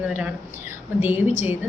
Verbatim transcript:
ാണ് അപ്പം ദയവ് ചെയ്ത്